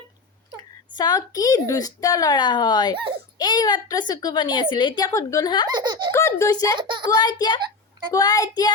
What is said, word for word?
চাও কি দুষ্ট ল'ৰা হয় এই মাত্ৰ চকু পানী আছিল এতিয়া ক'ত গ'ল হা ক'ত গৈছে কোৱা এতিয়া কোৱা এতিয়া